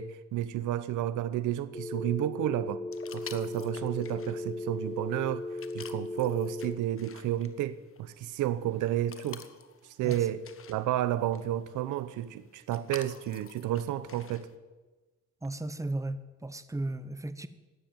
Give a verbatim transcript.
mais tu vas, tu vas regarder des gens qui sourient beaucoup là-bas. Donc ça, ça va changer ta perception du bonheur, du confort et aussi des, des priorités. Parce qu'ici, on court derrière tout. Tu Ouais, c'est sais, là-bas, là-bas, on vit autrement. Tu, tu, tu t'apaises, tu, tu te recentres en fait. ah, ça, c'est vrai. Parce que, effectivement,